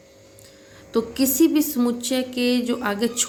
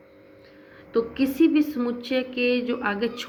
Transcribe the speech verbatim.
तो किसी भी समुच्चय के जो आगे